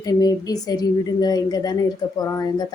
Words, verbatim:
எப்படி சரி விடுங்க, இங்கே தானே இருக்க போகிறோம், எங்கே